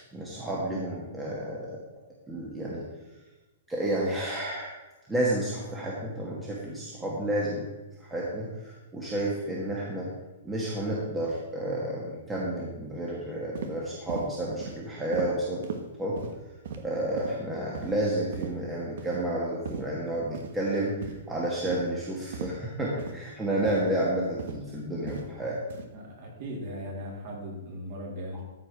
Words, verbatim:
من الصحاب ليهم آآ يعني ك يعني لازم الصحاب في حياتنا. طبعًا شايف إن الصحاب لازم في حياتنا، وشايف إن إحنا مش هنقدر آآ نكمّل من غير من غير صحاب بسبب مشاكل الحياة وبسبب الضغوطات. آآ إحنا لازم في يوم من الأيام نتجمّع، ولازم في يوم من الأيام نقعد نتكلّم علشان نشوف إحنا هنعمل إيه عامةً في في الدنيا وفي الحياة. أكيد يعني هنحدد المرة الجاية.